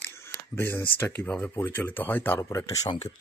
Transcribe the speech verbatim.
বিজনেসটা কিভাবে পরিচালিত হয় তার উপর একটা সংক্ষিপ্ত